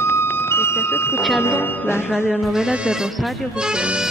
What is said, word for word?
Estás escuchando las radionovelas de Rosario Gutiérrez.